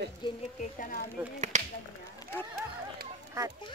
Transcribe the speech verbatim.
Ginikita namin yun. Ganyan.